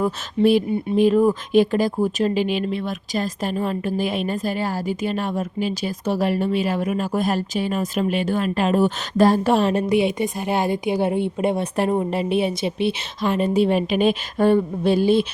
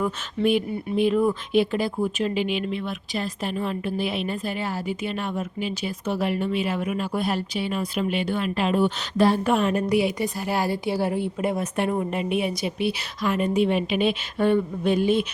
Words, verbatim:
మీరు మీరు ఇక్కడే కూర్చోండి, నేను మీ వర్క్ చేస్తాను అంటుంది. అయినా సరే ఆదిత్య నా వర్క్ నేను చేసుకోగలను, మీరెవరు నాకు హెల్ప్ చేయని అవసరం లేదు అంటాడు. దాంతో ఆనంది అయితే సరే ఆదిత్య గారు ఇప్పుడే వస్తాను ఉండండి అని చెప్పి ఆనంది వెంటనే వెళ్ళి